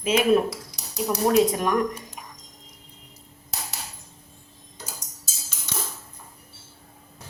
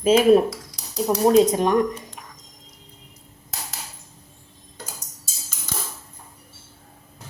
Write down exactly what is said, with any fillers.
வேகணும். இப்போ மூடி வச்சிடலாம்.